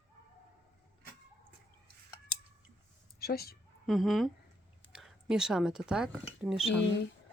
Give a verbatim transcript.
Sześć. Mhm. Mieszamy to, tak? Mieszamy. I